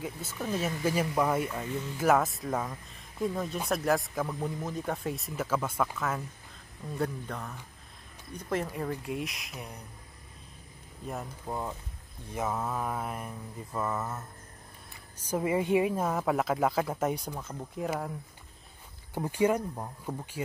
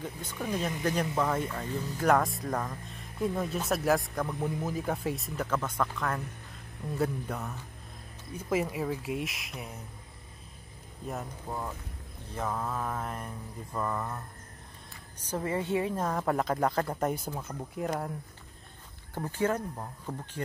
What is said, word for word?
Gusto ko ganyan-ganyan bahay ay yung glass lang. You know, dyan sa glass ka, magmuni-muni ka facing the kabasakan. Ang ganda. Ito po yung irrigation. Yan po. Yan. Diba? So, we are here na. Palakad-lakad na tayo sa mga kabukiran. Kabukiran ba? Kabukiran.